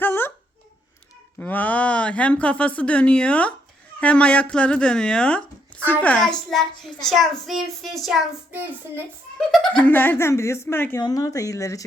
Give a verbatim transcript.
Bakalım. Vay, hem kafası dönüyor hem ayakları dönüyor. Süper. Arkadaşlar şanslıyım, siz şanslı değilsiniz. Nereden biliyorsun? Belki onlar da iyileri çıkıyor.